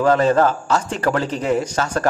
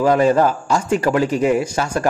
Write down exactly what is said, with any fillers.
ದೇವಾಲಯದ ಆಸ್ತಿ ಕಬಳಿಕೆಗೆ ಶಾಸಕ